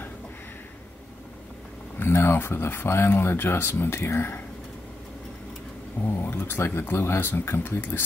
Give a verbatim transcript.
Now for the final adjustment here. Oh, it looks like the glue hasn't completely